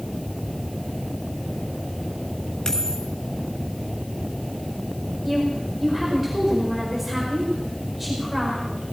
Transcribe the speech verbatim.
You, you haven't told anyone of this, have you? She cried.